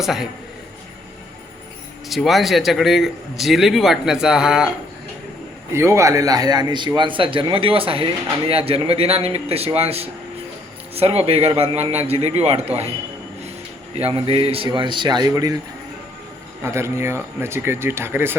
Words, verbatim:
आहे. शिवांश याच्याकडे जिलेबी वाटण्याचा हा योग आलेला आहे आणि शिवांशचा जन्मदिवस आहे आणि या जन्मदिनानिमित्त शिवांश सर्व बेघर बांधवांना जिलेबी वाटतो आहे. यामध्ये शिवांशचे आईवडील आदरणीय नचिकेतजी ठाकरे सर